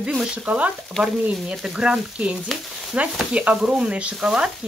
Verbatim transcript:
Любимый шоколад в Армении — это Grand Candy. Знаете, такие огромные шоколадки.